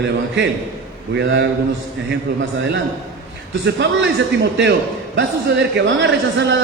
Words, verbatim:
el Evangelio. Voy a dar algunos ejemplos más adelante. Entonces Pablo le dice a Timoteo, va a suceder que van a rechazar la